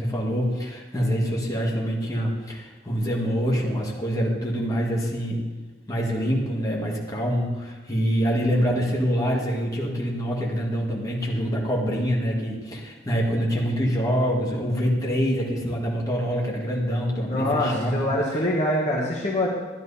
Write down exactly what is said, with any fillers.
falou, nas redes sociais também tinha os emotions, as coisas eram tudo mais assim, mais limpo, né, mais calmo. E ali lembrar dos celulares, eu tinha aquele Nokia grandão também, tinha o jogo da cobrinha, né, que na época não tinha muitos jogos, o V três, aquele celular da Motorola que era grandão. Nossa, os celulares foi legal, hein, cara. Você chegou a